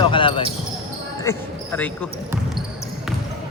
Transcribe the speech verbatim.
Kalaban. Eh, aray ko.